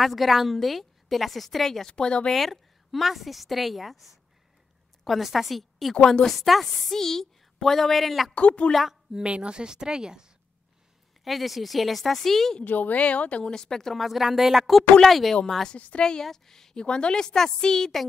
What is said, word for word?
más grande de las estrellas. Puedo ver más estrellas cuando está así. Y cuando está así, puedo ver en la cúpula menos estrellas. Es decir, si él está así, yo veo, tengo un espectro más grande de la cúpula y veo más estrellas. Y cuando él está así, tengo